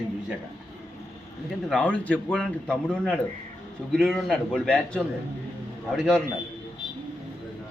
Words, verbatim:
చూశాక. ఎందుకంటే రాముడికి చెప్పుకోవడానికి తమ్ముడు ఉన్నాడు, సుగ్రీవుడు ఉన్నాడు, వాళ్ళు బ్యాచ్ ఉంది, ఆవిడకి ఎవరు ఉన్నారు?